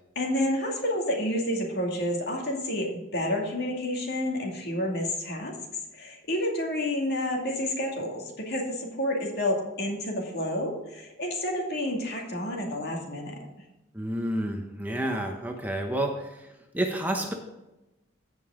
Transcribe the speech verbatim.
And then hospitals that use these approaches often see better communication and fewer missed tasks, even during uh, busy schedules, because the support is built into the flow instead of being tacked on at the last minute. Mm, yeah. Okay. Well, if hospitals